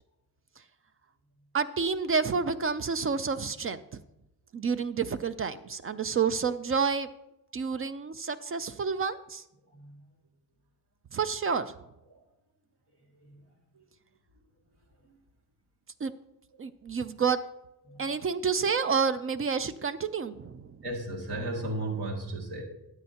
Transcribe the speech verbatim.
A team therefore becomes a source of strength during difficult times and a source of joy during successful ones. For sure. Uh, You've got anything to say, or maybe I should continue? Yes, yes, I have some more points to say.